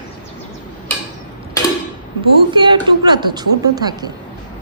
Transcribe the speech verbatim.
বুকের টুকরা তো ছোট থাকে।